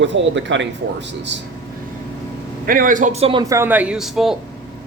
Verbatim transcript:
withhold the cutting forces. Anyways, hope someone found that useful.